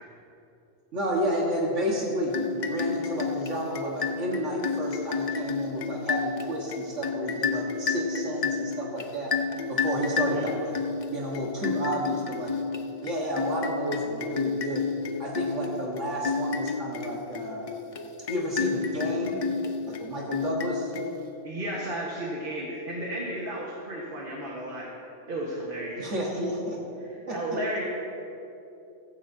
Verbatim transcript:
No, yeah, and then basically ran into like the genre where like M. Night first kind of came in with like having twists and stuff where he did like the Sixth Sense and stuff like that before he started like being a little too obvious, but like yeah, yeah, a lot of those were really good. I think like the last one was kind of like uh, you ever seen The Game? Like with Michael Douglas? Yes, I have seen The Game. And the ending of that was pretty funny, I'm not gonna lie. It was hilarious. Hilarious.